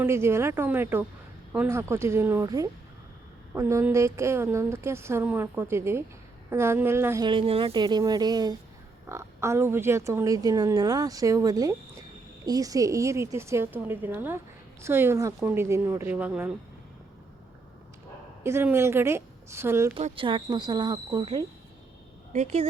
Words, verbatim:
ನೋಡಿದ್ದೀವಲ್ಲ tomato ಅವನ್ನ ಹಾಕೋತಿದ್ದೀವಿ ನೋಡಿರಿ. ಒಂದೊಂದಕ್ಕೆ ಒಂದೊಂದಕ್ಕೆ serve ಮಾಡ್ಕೋತಿದ್ದೀವಿ. ಅದಾದಮೇಲೆ ನಾನು ಹೇಳಿದ್ನಲ್ಲ ಟೇಡಿ ಮಾಡಿ ಆಲೂ ಭುಜಿಯಾ ತೊಗೊಂಡಿದ್ದೀನಿ ಅಂದೆಲ್ಲ ಸೇವ್ ಬದಲಿ ಈ ಸೇ ಈ ರೀತಿ ಸೇವ್ ತೊಗೊಂಡಿದ್ದೀನಲ್ಲ, ಸೊ ಇವನ್ನ ಹಾಕ್ಕೊಂಡಿದ್ದೀನಿ ನೋಡಿರಿ. ಇವಾಗ ನಾನು ಇದ್ರ ಮೇಲ್ಗಡೆ ಸ್ವಲ್ಪ ಚಾಟ್ ಮಸಾಲ ಹಾಕ್ಕೊಡ್ರಿ. ಬೇಕಿದ್ರೆ